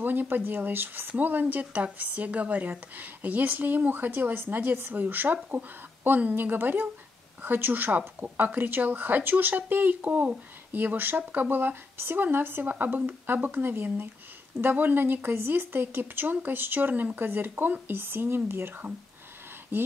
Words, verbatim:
Не поделаешь, в Смоланде так все говорят. Если ему хотелось надеть свою шапку, он не говорил «хочу шапку», а кричал «хочу шапейку». Его шапка была всего-навсего обык... обыкновенной, довольно неказистой кипчонкой с черным козырьком и синим верхом.